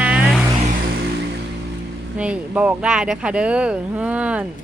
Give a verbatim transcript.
นี่บอกได้เด้อค่ะเด้อเฮือน